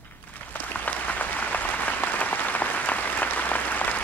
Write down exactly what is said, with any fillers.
(no speech)